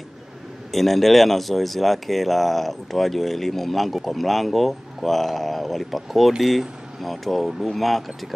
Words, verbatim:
inaendelea na zoezi lake la utoaji wa elimu mlango kwa mlango kwa walipa kodi na watoa huduma katika